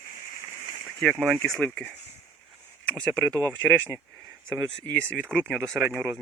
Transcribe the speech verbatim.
Такі як маленькі сливки. Ось я приготував черешні. Це є від крупного до середнього розміру.